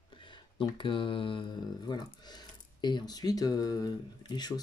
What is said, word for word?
Donc euh, voilà. Et ensuite, euh, les choses